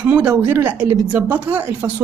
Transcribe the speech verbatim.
حموضه وغيره، لا اللي بتظبطها الفاصوليا.